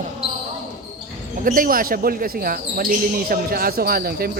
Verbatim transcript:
Maganda yung washable kasi nga malilinisan mo siya. Aso nga lang, syempre